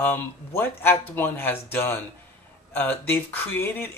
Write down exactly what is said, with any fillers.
Um, what Act One has done, uh, they've created